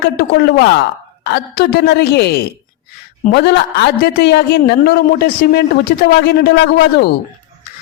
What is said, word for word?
ಕಟ್ಟಿಕೊಳ್ಳುವ ಹತ್ತು ಜನರಿಗೆ ಮೊದಲ ಆದ್ಯತೆಯಾಗಿ ನಾನ್ನೂರು ಮೂಟೆ ಸಿಮೆಂಟ್ ಉಚಿತವಾಗಿ ನೀಡಲಾಗುವುದು.